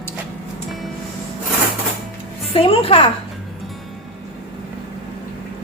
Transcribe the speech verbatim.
ซิมค่ะ